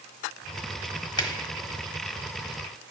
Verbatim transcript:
(no speech)